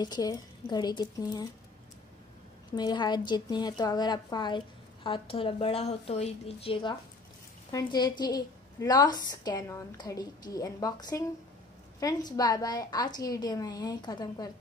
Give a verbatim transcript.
देखिए घड़ी कितनी है, मेरी हाइट जितनी है। तो अगर आपका हाथ थोड़ा बड़ा हो तो ही लीजिएगा। फ्रेंड्स ये थी लॉस कैनन घड़ी की अनबॉक्सिंग। फ्रेंड्स बाय बाय, आज की वीडियो मैं यहीं ख़त्म करती हूँ।